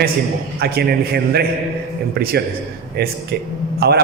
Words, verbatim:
a quien engendré en prisiones, es que ahora